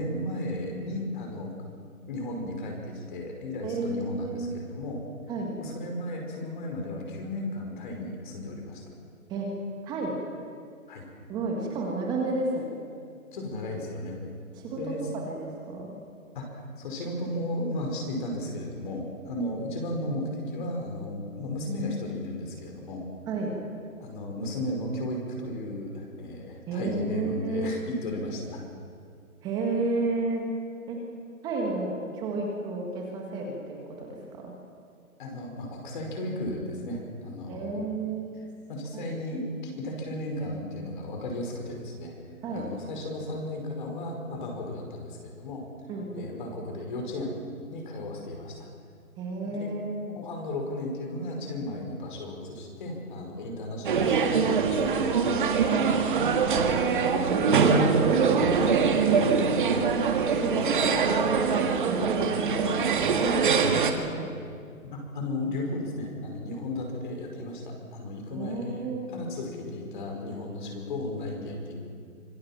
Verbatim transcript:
前に、あの、日本に帰ってきて、以来ずっと日本なんですけれども、もうそれ前、その前まではきゅうねんかんタイに住んでおりました。えー、タイ。はい。すごい。しかも長めですね。ちょっと長いですよね。仕事で、とかでですか？あ、そう、仕事も、まあ、していたんですけれども、あの、一番の目的は、あの、まあ、娘が一人いるんですけれども、はい。あの、娘の教育という、えー、大義名分でえ行っておりました。ー、へえ。え、タイの教育を受けさせるっていうことですか？あの、まあ、国際教育ですね。あへの、え、まあ、実際にいたきゅうねんかんっていうのが分かりやすくてですね、はい。あの、最初のさんねんかんは、まあ、バンコクだったんですけれども、うん。えーバンコクで幼稚園に通わせていました。へで、え。後半のろくねんっていうのがチェンマイに場所を移して、あの、インターナショナルスクールに通わせていました。あ、あの、両方ですね、あの、にほん立てでやっていました。あの、行く前から続けていた日本の仕事をオンラインでやってい